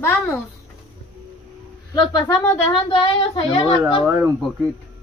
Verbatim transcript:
Vamos. Los pasamos dejando a ellos allá. Me voy a lavar un poquito.